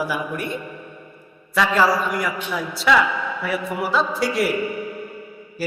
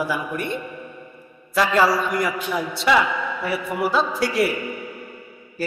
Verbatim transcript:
দান করি, যাকে আল্লাহ আমি আচ্ছা ইচ্ছা তাকে ক্ষমতার থেকে